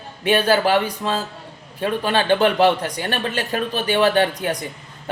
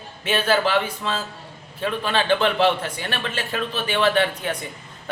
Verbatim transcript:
બે હજાર બાવીસમાં ખેડૂતોના ડબલ ભાવ થશે, એને બદલે ખેડૂતો દેવાદાર થયા છે.